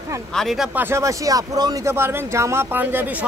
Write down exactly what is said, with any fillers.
আর এটা পাশাপাশি আপুরাও নিতে পারবেন, জামা পাঞ্জাবি